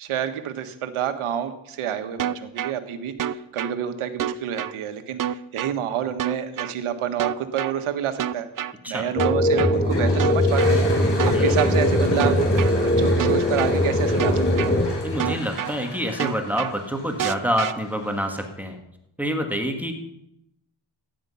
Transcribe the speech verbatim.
शहर की प्रतिस्पर्धा गाँव से आए हुए बच्चों के लिए अभी भी कभी-कभी होता है कि मुश्किल हो जाती है, लेकिन यही माहौल उनमें लचीलापन और खुद पर भरोसा भी ला सकता है। नए अच्छा। अनुभवों से वे खुद को बेहतर समझ पाते हैं। आपके हिसाब से ऐसे बदलाव बच्चों की सोच पर आगे कैसे असर डाल सकते हैं? जी, मुझे लगता है कि ऐसे बदलाव बच्चों को ज़्यादा आत्मनिर्भर बना सकते हैं। तो ये बताइए कि